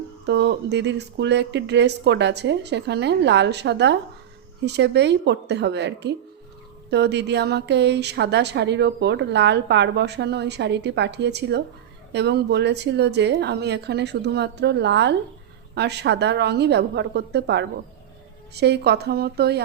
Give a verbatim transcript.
তো দিদির স্কুলে একটি ড্রেস কোড আছে, সেখানে লাল সাদা হিসেবেই পরতে হবে আর কি। তো দিদি আমাকে এই সাদা শাড়ির ওপর লাল পাড় বসানো এই শাড়িটি পাঠিয়েছিল এবং বলেছিল যে আমি এখানে শুধুমাত্র লাল আর সাদা রঙই ব্যবহার করতে পারবো। সেই কথা মতোই